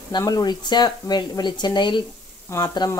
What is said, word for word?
നമ്മൾ ഒഴിച്ച വെളിച്ചെണ്ണയിൽ മാത്രം